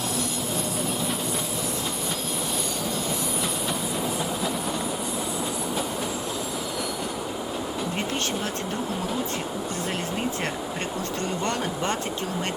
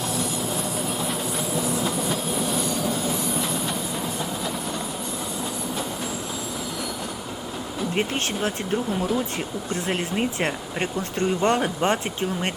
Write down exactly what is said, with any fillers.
У дві тисячі двадцять другому році Укрзалізниця реконструювала двадцять кілометрів